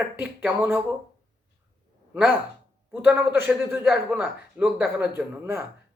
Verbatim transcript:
ঠিক কেমন হব? না, পুতানের মতো সেজে তুজে আসবো না লোক দেখানোর জন্য, না,